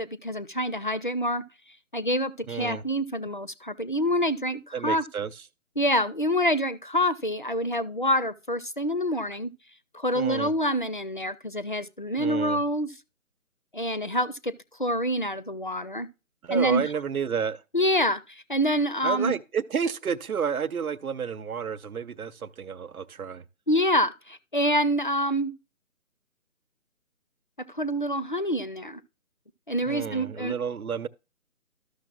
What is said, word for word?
because I'm trying to hydrate more. I gave up the Mm. caffeine for the most part, but even when I drank That makes coff sense. yeah, even when I drank coffee, I would have water first thing in the morning, put a little Mm. lemon in there 'cause it has the Mm. minerals, and it helps get the chlorine out of the water, and Oh, then I never knew that. Yeah, and then, I um like it tastes good too, I I do like lemon in water, so maybe that's something I'll I'll try. Yeah, and, um I put a little honey in there, and the reason, Mm, a er little lemon